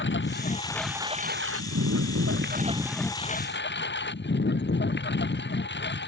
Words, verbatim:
(no speech)